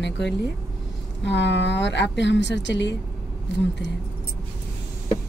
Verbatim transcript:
के लिए और आप पे हमेशा चलिए घूमते हैं।